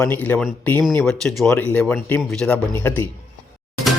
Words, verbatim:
Eleven ટીમની વચ્ચે Johar eleven team વિજેતા બની હતી.